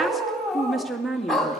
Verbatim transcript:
Ask who Mister Emmanuel is.